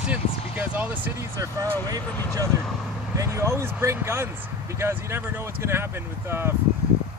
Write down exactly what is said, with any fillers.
Because all the cities are far away from each other, and you always bring guns because you never know what's going to happen with uh,